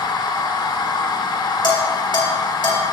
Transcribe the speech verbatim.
(no speech)